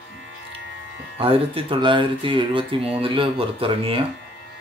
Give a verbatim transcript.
ആയിരത്തി തൊള്ളായിരത്തി എഴുപത്തി മൂന്നിൽ പുറത്തിറങ്ങിയ